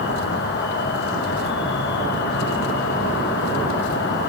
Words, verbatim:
(no speech)